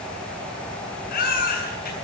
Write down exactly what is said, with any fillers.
(no speech)